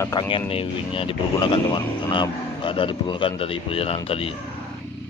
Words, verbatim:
Kangen nih wingnya dipergunakan teman, karena ada dipergunakan dari perjalanan tadi.